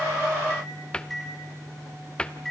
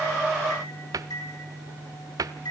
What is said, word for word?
(no speech)